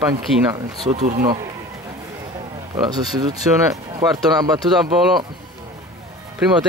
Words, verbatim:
panchina nel suo turno con la sostituzione. Quarto una battuta a volo, primo tempo.